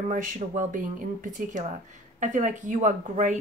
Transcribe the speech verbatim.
emotional well-being in particular. I feel like you are great